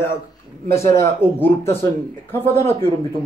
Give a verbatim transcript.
Mesela o gruptasın, kafadan atıyorum bütün